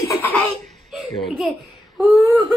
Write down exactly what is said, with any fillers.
Okay.